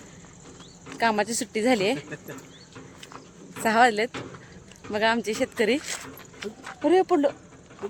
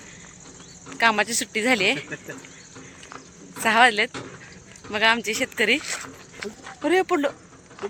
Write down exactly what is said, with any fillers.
कामाची सुट्टी झाली आहे, सहा वाजलेत. मग आमचे शेतकरी, अरे पडलो